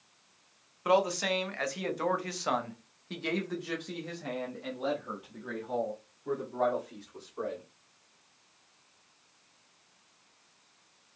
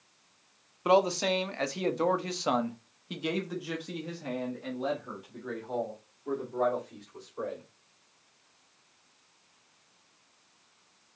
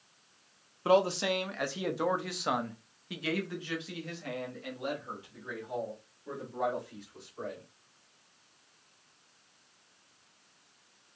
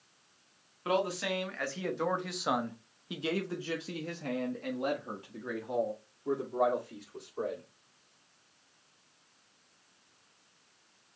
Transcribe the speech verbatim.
But all the same, as he adored his son, he gave the gypsy his hand and led her to the great hall, where the bridal feast was spread.